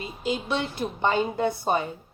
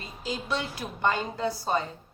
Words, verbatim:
be able to bind the soil.